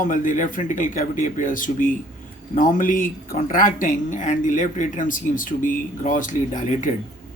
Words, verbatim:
The left ventricle cavity appears to be normally contracting and the left atrium seems to be grossly dilated.